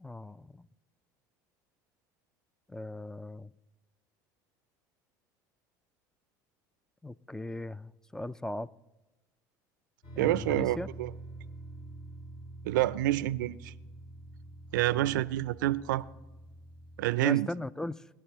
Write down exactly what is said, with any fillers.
어, آه، أوكي. سؤال صعب. يا باشا إندونيسيا. خدوها. لا مش إندونيسيا. يا باشا دي هتبقى لا الهند. استنى ما تقولش.